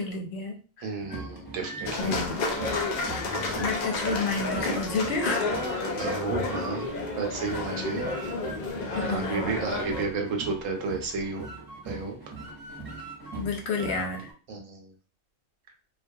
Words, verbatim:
Get. Mm, definitely. My touch with mind was positive. ऐसे ही होना चाहिए. आगे भी आगे भी अगर कुछ होता है तो ऐसे ही हो. I hope. बिल्कुल यार.